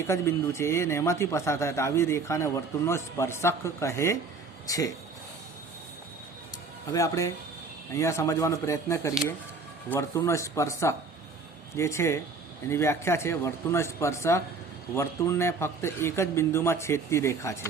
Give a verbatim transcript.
એક જ બિંદુ છે એ એમાંથી પસાર થાય તો આવી રેખાને વર્તુળનો સ્પર્શક કહે છે। હવે આપણે અહીંયા સમજવાનો પ્રયત્ન કરીએ। વર્તુળનો સ્પર્શક જે છે એની વ્યાખ્યા છે, વર્તુળનો સ્પર્શક વર્તુળને ફક્ત એક જ બિંદુમાં છેદતી રેખા છે।